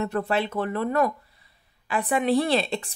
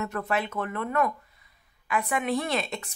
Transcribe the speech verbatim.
Profile खोल लो। No, ऐसा नहीं है।